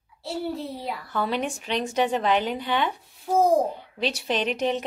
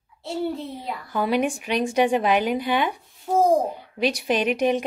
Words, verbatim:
India. How many strings does a violin have? Four. Which fairy tale